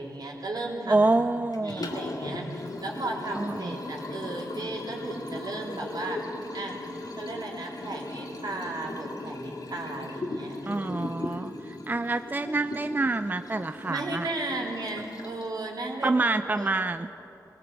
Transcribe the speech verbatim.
อย่างเงี้ยก็เริ่มทำอะไรอย่างเงี้ยแล้วพอทำเสร็จอ่ะเออเจ๊ก็ถึงจะเริ่มแบบว่าอ่ะเขาเรียกอะไรนะแผ่เมตตาหรือแผ่เมตตาอะไรอย่างเงี้ยอ๋ออ่ะแล้วเจ๊นั่งได้นานมาแต่ละครั้งไม่นานไงเออนั่งประมาณประมาณ